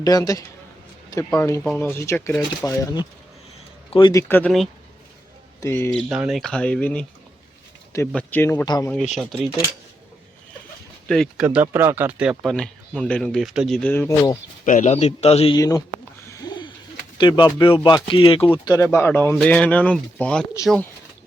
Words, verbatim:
ਡਿਆਂ ਤੇ ਤੇ ਪਾਣੀ ਪਾਉਣਾ ਸੀ, ਚੱਕਰਿਆਂ 'ਚ ਪਾਇਆ ਨਹੀਂ, ਕੋਈ ਦਿੱਕਤ ਨਹੀਂ। ਤੇ ਦਾਣੇ ਖਾਏ ਵੀ ਨਹੀਂ। ਤੇ ਬੱਚੇ ਨੂੰ ਬਿਠਾਵਾਂਗੇ ਛਤਰੀ ਤੇ ਤੇ ਇੱਕ ਅੱਧਾ ਭਰਾ ਕਰਤੇ ਆਪਾਂ ਨੇ ਮੁੰਡੇ ਨੂੰ ਗਿਫਟ, ਜਿਹਦੇ ਕੋਲੋਂ ਪਹਿਲਾਂ ਦਿੱਤਾ ਸੀ ਜਿਹਨੂੰ। ਤੇ ਬਾਬੇ ਉਹ ਬਾਕੀ ਇਹ ਕਬੂਤਰ ਹੈ ਉਡਾਉਂਦੇ ਆ ਇਹਨਾਂ ਨੂੰ ਬਾਅਦ ਚੋਂ।